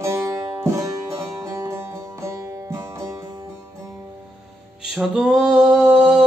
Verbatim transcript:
Shadow